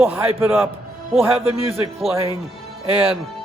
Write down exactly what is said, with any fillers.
We'll hype it up. We'll have the music playing, and